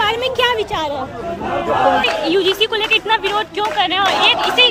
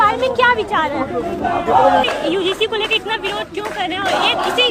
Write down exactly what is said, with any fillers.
में क्या विचार है? यूजीसी को लेकर इतना विरोध क्यों कर रहे हैं और एक इसी